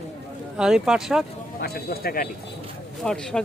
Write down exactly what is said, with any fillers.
আর এই পাট শাক পাট শাক দশ টাকা আটি পাট শাক